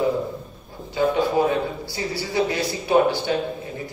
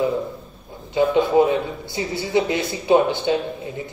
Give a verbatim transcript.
Uh, chapter four. See, this is the basic to understand anything.